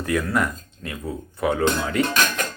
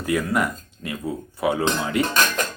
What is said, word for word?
ಪದ್ಧತಿಯನ್ನು ನೀವು ಫಾಲೋ ಮಾಡಿ